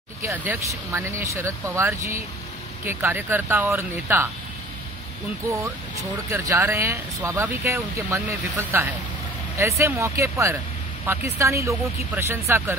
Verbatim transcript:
के अध्यक्ष माननीय शरद पवार जी के कार्यकर्ता और नेता उनको छोड़कर जा रहे हैं। स्वाभाविक है, उनके मन में विफलता है। ऐसे मौके पर पाकिस्तानी लोगों की प्रशंसा कर